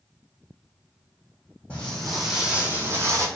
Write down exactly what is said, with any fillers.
(no speech)